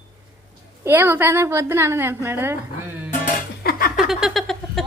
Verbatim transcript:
ఏమో పెద్ద పొద్దున అని అంటున్నాడు.